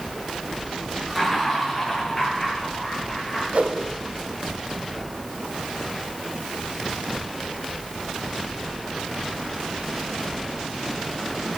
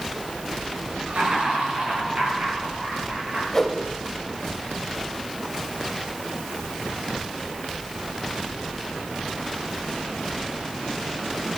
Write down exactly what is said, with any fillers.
(no speech)